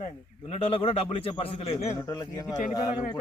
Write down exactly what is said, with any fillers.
దున్నటోళ్ళకు కూడా డబ్బులు ఇచ్చే పరిస్థితి లేదు.